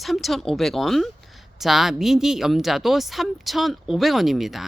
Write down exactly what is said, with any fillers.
삼천오백 원. 자, 미니 염자도 삼천오백 원입니다.